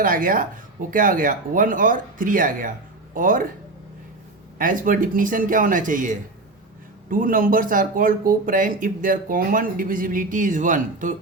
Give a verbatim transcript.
आ गया वो क्या आ गया वन और थ्री आ गया, और एज पर डिफिनीशन क्या होना चाहिए, टू नंबर्स आर कॉल्ड को prime if their common divisibility is one. तो